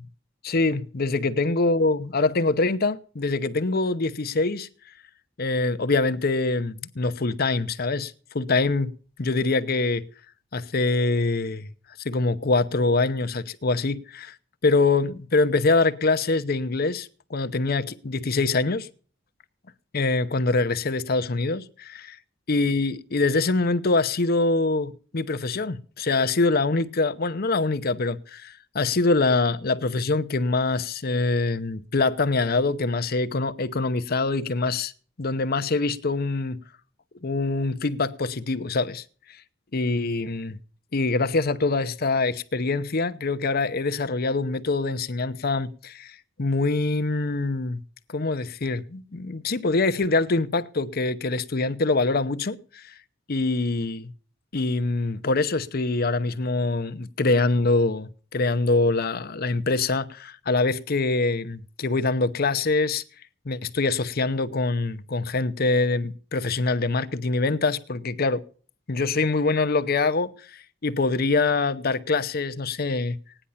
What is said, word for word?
Sí, desde que tengo, ahora tengo treinta, desde que tengo dieciséis, eh, obviamente no full time, ¿sabes? Full time yo diría que hace, hace como cuatro años ax- o así, pero, pero empecé a dar clases de inglés cuando tenía qui- dieciséis años, eh, cuando regresé de Estados Unidos. Y, y desde ese momento ha sido mi profesión. O sea, ha sido la única, bueno, no la única, pero ha sido la, la profesión que más eh, plata me ha dado, que más he econo- economizado y que más, donde más he visto un, un feedback positivo, ¿sabes? Y, y gracias a toda esta experiencia, creo que ahora he desarrollado un método de enseñanza muy, mm, ¿cómo decir? Sí, podría decir de alto impacto, que, que el estudiante lo valora mucho y, y, mm, por eso estoy ahora mismo creando, creando la, la empresa a la vez que, que voy dando clases. Me estoy asociando con, con gente de- profesional de marketing y ventas porque, claro, yo soy muy bueno en lo que hago y podría dar clases, no sé,